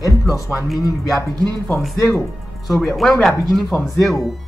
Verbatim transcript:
n plus one, meaning we are beginning from zero. So we, when we are beginning from zero,